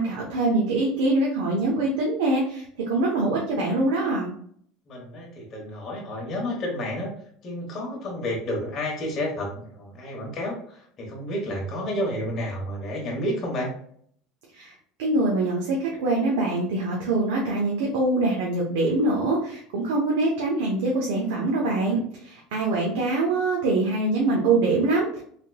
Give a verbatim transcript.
Khảo thêm những cái ý kiến ở các hội nhóm uy tín nè, thì cũng rất là hữu ích cho bạn luôn đó. Mình á, thì từng hỏi hội nhóm ở trên mạng á, nhưng khó phân biệt được ai chia sẻ thật còn ai quảng cáo. Thì không biết là có cái dấu hiệu nào mà để nhận biết không bạn? Cái người mà nhận xét khách quan đó bạn, thì họ thường nói cả những cái ưu nè, rồi nhược điểm nữa, cũng không có né tránh hạn chế của sản phẩm đâu bạn. Ai quảng cáo á, thì hay nhấn mạnh ưu điểm lắm,